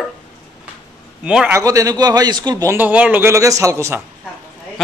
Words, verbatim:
মোৰ আগত এনেকুৱা হয় স্কুল বন্ধ হোৱাৰ লগে লগে ছালকোচা